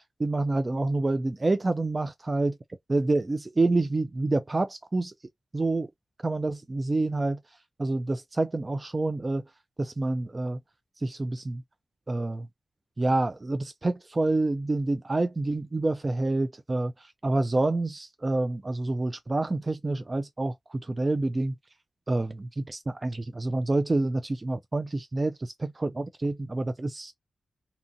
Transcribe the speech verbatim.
den machen halt auch nur bei den Älteren macht halt, der, der ist ähnlich wie, wie der Papstgruß, so kann man das sehen halt. Also das zeigt dann auch schon, äh, dass man äh, sich so ein bisschen äh, ja, respektvoll den, den Alten gegenüber verhält, äh, aber sonst, ähm, also sowohl sprachentechnisch als auch kulturell bedingt, äh, gibt es da eigentlich, also man sollte natürlich immer freundlich, nett, respektvoll auftreten, aber das ist